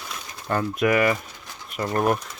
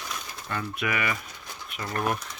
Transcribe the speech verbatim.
and uh, let's have a look.